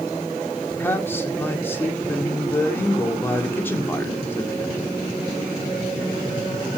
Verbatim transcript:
Perhaps you might sleep in the ingle by the kitchen fire.